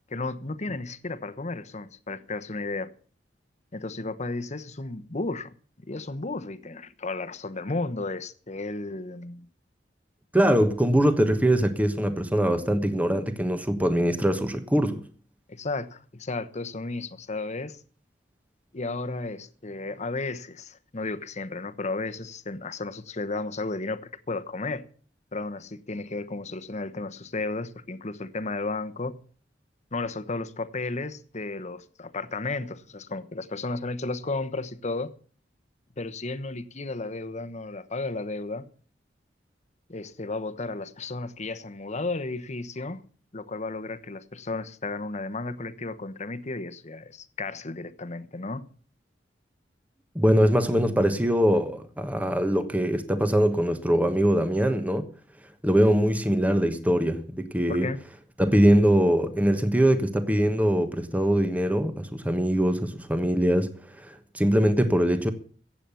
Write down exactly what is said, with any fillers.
que no, no tiene ni siquiera para comer el Sons, para que una idea. Entonces mi papá dice, ese es un burro, y es un burro, y tiene toda la razón del mundo, este, él... Claro, con burro te refieres a que es una persona bastante ignorante que no supo administrar sus recursos. Exacto, exacto, eso mismo, ¿sabes? Y ahora, este, a veces, no digo que siempre, ¿no? Pero a veces este, hasta nosotros le damos algo de dinero para que pueda comer, pero aún así tiene que ver cómo solucionar el tema de sus deudas, porque incluso el tema del banco no le ha soltado los papeles de los apartamentos, o sea, es como que las personas han hecho las compras y todo, pero si él no liquida la deuda, no la paga la deuda, este, va a votar a las personas que ya se han mudado al edificio, lo cual va a lograr que las personas hagan una demanda colectiva contra mi tío y eso ya es cárcel directamente, ¿no? Bueno, es más o menos parecido a lo que está pasando con nuestro amigo Damián, ¿no? Lo veo muy similar la historia, de ¿Por que qué? está pidiendo, en el sentido de que está pidiendo prestado dinero a sus amigos, a sus familias, simplemente por el hecho